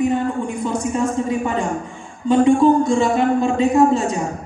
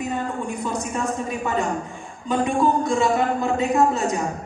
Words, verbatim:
Pimpinan Universitas Negeri Padang mendukung gerakan Merdeka Belajar.